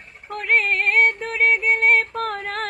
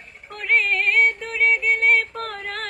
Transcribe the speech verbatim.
(no speech)